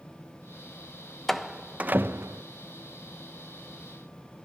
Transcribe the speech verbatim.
(no speech)